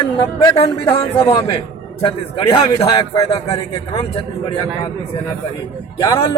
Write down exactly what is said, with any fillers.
नब्बे ठन विधानसभा में छत्तीसगढ़िया विधायक पैदा करे के काम छत्तीसगढ़िया क्रांति सेना करी। ग्यारह